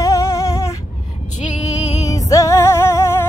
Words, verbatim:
Jesus.